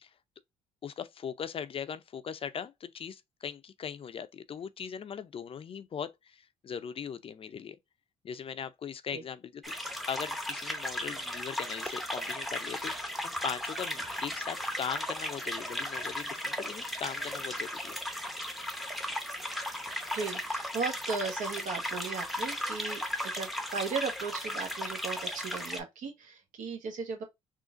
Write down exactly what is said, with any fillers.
तो उसका फ़ोकस हट जाएगा, और फ़ोकस हटा तो चीज़ कहीं की कहीं हो जाती है। तो वो चीज़ है ना, मतलब दोनों ही बहुत ज़रूरी होती है मेरे लिए। जैसे मैंने आपको इसका जी। एग्ज़ाम्पल दिया, तो अगर किसी ने मॉडल डिलीवर करना है, जैसे कॉम्पिटिशन कर लिया, तो उन पाँचों का एक साथ काम करना बहुत ज़रूरी है। भले ही नौकरी डिफरेंट है, लेकिन काम करना बहुत ज़रूरी है। जी, बहुत अ, सही बात बोली आपने कि मतलब करियर अप्रोच की बात मुझे बहुत अच्छी लगी आपकी, कि जैसे जब